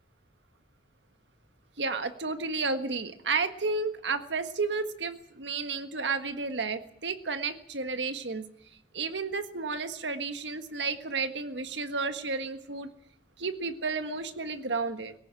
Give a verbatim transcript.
Yeah, I totally agree. I think our festivals give meaning to everyday life. They connect generations. Even the smallest traditions like writing wishes or sharing food keep people emotionally grounded.